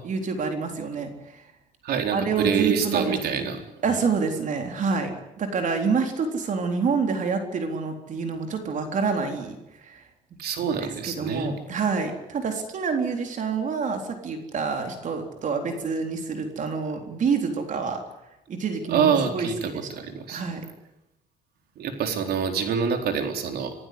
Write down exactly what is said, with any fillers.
YouTube ありますよね。はい、なんかプレイリストみたいな。あ、そうですね。はい。だから今一つその日本で流行ってるものっていうのもちょっとわからないそうなんですけども、はい。ただ好きなミュージシャンはさっき言った人とは別にするとあのビーズとかは一時期ものすごい好きでした。はい。やっぱその自分の中でもその